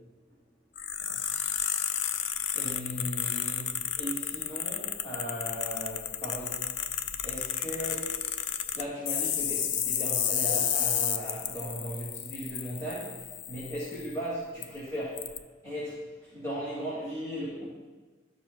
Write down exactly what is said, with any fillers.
Et, et sinon, euh, pardon, est-ce que là tu m'as dit que tu étais installé à, à- dans, dans une petite ville de montagne, mais est-ce que de base tu préfères être dans les grandes villes